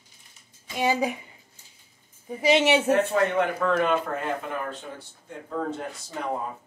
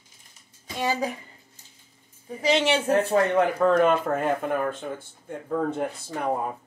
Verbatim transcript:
And the thing is, that's why you let it burn off for a half an hour, so it's it burns that smell off.